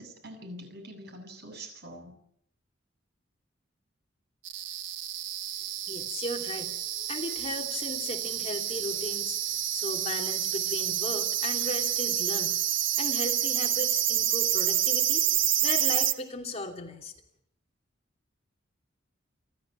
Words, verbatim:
and integrity becomes so strong. Yes, you're right. And it helps in setting healthy routines. So, balance between work and rest is learned, and healthy habits improve productivity where life becomes organized.